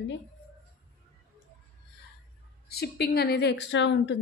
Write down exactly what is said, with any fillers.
Shipping అనేది extra ఉంటుంది.